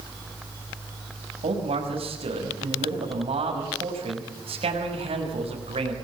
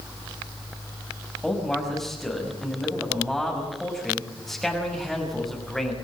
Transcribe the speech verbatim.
Old Martha stood in the middle of a mob of poultry, scattering handfuls of grain